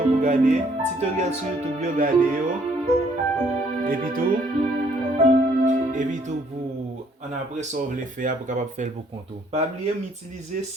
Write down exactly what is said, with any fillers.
pou gade, tutoriel sur YouTube yo gade yo. Et puis tout, et puis tout pour en après ça vous les faire pour capable faire pour compte. Pas oublier m'utiliser